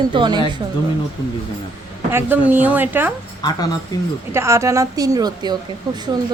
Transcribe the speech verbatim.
কিন্তু অনেক সুন্দর, একদমই নতুন ডিজাইন, একদম নিউ। এটা আট আনা তিন রতি, এটা আট আনা তিন রতি। ওকে, খুব সুন্দর।